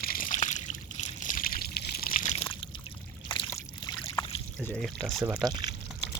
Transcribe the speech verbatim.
এই যে একটা আছে বাটা।